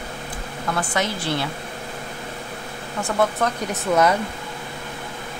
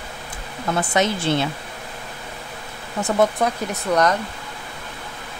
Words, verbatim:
Dá uma saidinha. Então, só boto só aqui desse lado.